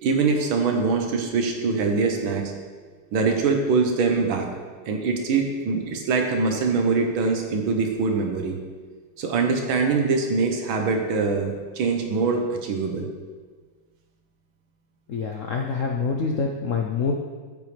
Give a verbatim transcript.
Even if someone wants to switch to healthier snacks, the ritual pulls them back, and it's it's like a muscle memory turns into the food memory. So understanding this makes habit uh, change more achievable. Yeah, and I have noticed that my mood